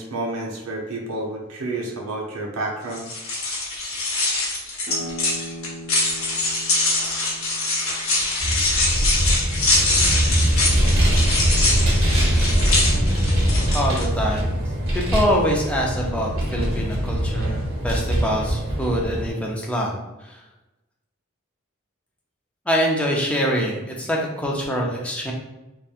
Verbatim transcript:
moments where people were curious about your background. All the time. People always ask about Filipino culture, festivals, food, and even slang. I enjoy sharing. It's like a cultural exchange.